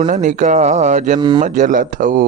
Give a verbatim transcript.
గుణనికా జన్మ జలథౌ